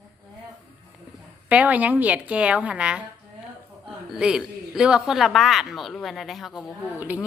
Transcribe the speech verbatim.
แปลว่ายังเบียดแก้วค่ะนะหรือหรือว่าคนละบ้านบอกหรือว่าอะไรเขาก็บ่ฮู้